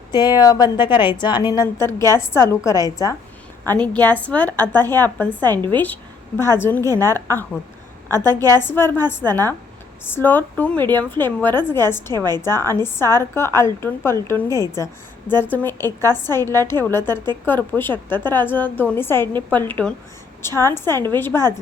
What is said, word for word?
ते बंद करायचं आणि नंतर गॅस चालू करायचा आणि गॅसवर आता हे आपण सँडविच भाजून घेणार आहोत. आता गॅसवर भाजताना स्लो टू मीडियम फ्लेमवरच गॅस ठेवायचा आणि सारखं आलटून पलटून घ्यायचं. जर तुम्ही एकाच साईडला ठेवलं तर ते करपू शकतं, तर अजून दोन्ही साईडनी पलटून छान सँडविच भाज